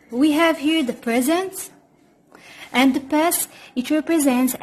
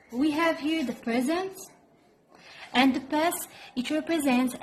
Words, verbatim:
We have here the present and the past. It represents